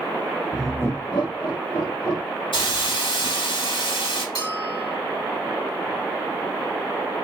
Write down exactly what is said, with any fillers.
(no speech)